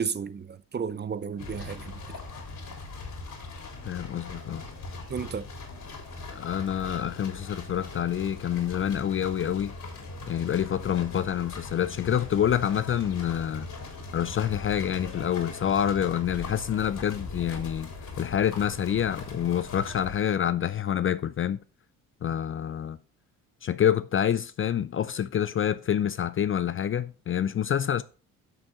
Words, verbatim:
الطرق اللي هما بيعملوا بيها هاكينج كده. فاهم قصدك اه. وانت؟ انا اخر مسلسل اتفرجت عليه كان من زمان قوي قوي قوي، يعني بقالي فتره منقطع عن المسلسلات، عشان كده كنت بقول لك عامه آه، رشح لي حاجه يعني في الاول سواء عربي او اجنبي. حاسس ان انا بجد يعني الحياه رتمها سريع وما بتفرجش على حاجه غير على الدحيح وانا باكل، فاهم؟ ف عشان كده كنت عايز فاهم افصل كده شويه بفيلم ساعتين ولا حاجه، يعني مش مسلسل